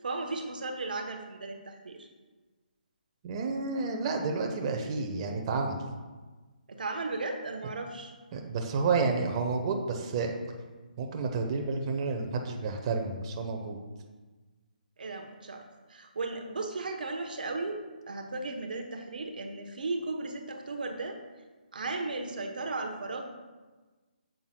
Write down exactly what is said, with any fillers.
فهو مفيش مسار للعجل في ميدان التحرير. إيه لا دلوقتي بقى فيه يعني اتعمل. اتعمل بجد؟ انا معرفش. بس هو يعني هو موجود بس ممكن ما تاخديش بالك منه لان محدش بيحترمه بس هو موجود. ايه ده؟ ما كنتش اعرف. وان بص، في حاجه كمان وحشه قوي هتواجه ميدان التحرير، ان في كوبري ستة اكتوبر ده عامل سيطره على الفراغ